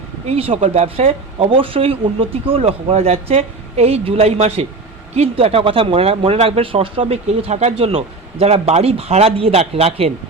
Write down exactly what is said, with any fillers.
এই সকল ব্যবসায় অবশ্যই উন্নতিকেও লক্ষ্য করা যাচ্ছে এই জুলাই মাসে। কিন্তু একটা কথা মনে মনে রাখবেন, ষষ্ঠ ভাবে কেতু থাকার জন্য যারা বাড়ি ভাড়া দিয়ে রাখেন